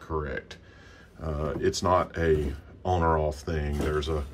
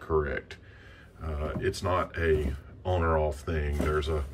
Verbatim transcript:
correct. Uh, it's not a on or off thing. There's a